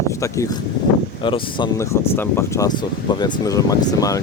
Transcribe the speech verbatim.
w takich rozsądnych odstępach czasu, powiedzmy, że maksymalnie